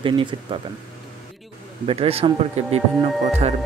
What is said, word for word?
Benefit পাবেন। Battery সম্পর্কে বিভিন্ন কথার